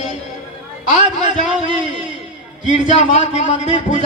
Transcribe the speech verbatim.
आज मैं जाऊंगी गिरजा माँ की मंदिर पूजा